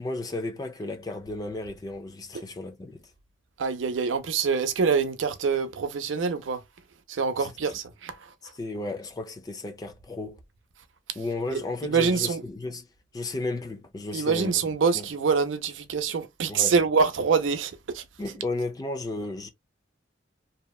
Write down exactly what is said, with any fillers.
Moi, je savais pas que la carte de ma mère était enregistrée sur la tablette. Aïe aïe aïe. En plus, euh, est-ce qu'elle a une carte euh, professionnelle ou pas? C'est encore pire ça. C'était, ouais, je crois que c'était sa carte pro. Ou en vrai, Et en fait, je, imagine je son, sais, je, sais je sais même plus. Je sais imagine même son plus. boss qui voit la notification Ouais. Pixel War trois D. Mais honnêtement, je, je-